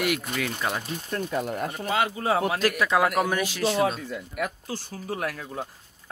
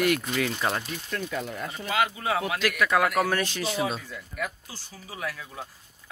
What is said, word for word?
এই green colour, different colour, আসলে পারগুলো প্রত্যেকটা কালার কম্বিনেশন সুন্দর, এত সুন্দর লেহেঙ্গাগুলো।